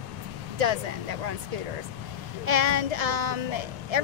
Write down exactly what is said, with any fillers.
dozen that were on scooters. And um, every